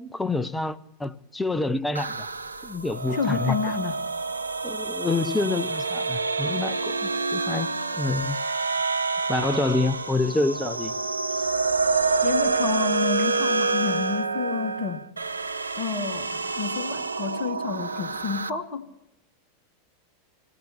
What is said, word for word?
không hiểu sao là chưa bao giờ bị tai nạn cả, cũng, kiểu, vụt Chưa bị thẳng tai mặt. nạn à? Ừ, chưa bao giờ bị tai nạn cả, nghĩ lại cũng cũng hay. Ừm. Bà có trò gì không? Hồi đấy chơi cái trò gì? Nếu mà trò ngày đấy trò mạo hiểm ngày xưa, kiểu, ờ, ngày xưa bạn có chơi trò, kiểu, súng phóc không?